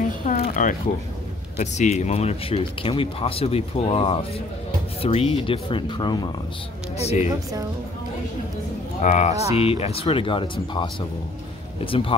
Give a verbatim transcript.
Alright, cool. Let's see, moment of truth. Can we possibly pull off three different promos? Let's see. I hope so. Ah, uh, see, I swear to God, it's impossible. It's impossible.